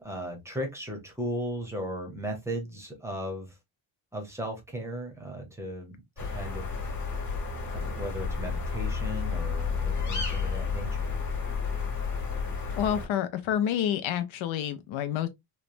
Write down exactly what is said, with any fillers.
uh, tricks or tools or methods of of self care uh, to, to kind of uh, whether it's meditation or, or anything of that nature? Well, for for me, actually, like most